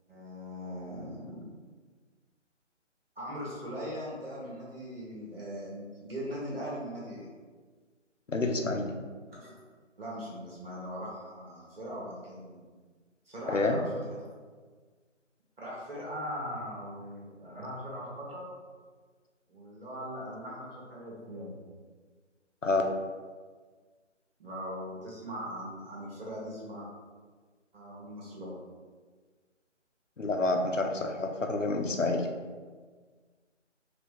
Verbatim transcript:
آه، عمرو السولية انتقل من نادي آه، جه النادي الاهلي من نادي ايه؟ نادي الاسماعيلي. لا مش من الاسماعيلي، هو راح فرقة وبعد كده جه. فرقة هيلعب ايه؟ في راح فرقة وراح فرقة في قطر، واللي هو اللي اللي أحمد شوقي لعب فيها دي. اه. لو تسمع عن عن الفرقة دي اسمها أم سلوت. لا، ما كنتش عارف صحيح، كنت فاكره جاي من الاسماعيلي.